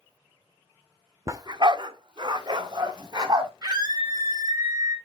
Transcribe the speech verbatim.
(no speech)